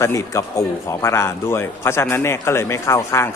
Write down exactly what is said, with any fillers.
สนิทกับปู่ของพระรามด้วยเพราะฉะนั้นเนี่ยก็เลยไม่เข้าข้าง